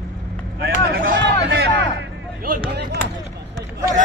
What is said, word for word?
Kaya talaga. Yun.